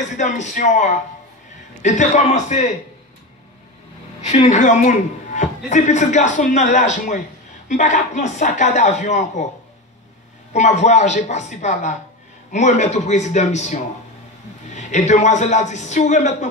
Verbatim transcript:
président mission, il était commencé, fin grand monde. Il dit petit garçon dans l'âge moins. Je ne vais pas prendre un sac d'avion encore. Pour ma voyager par-ci par-là. Moi, je vais mettre au président mission. Et demoiselle a dit, si vous remettez